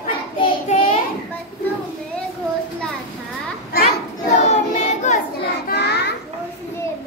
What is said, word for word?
पत्ते थे, पत्तों में घोंसला था, पत्तों में घोंसला था, घोंसले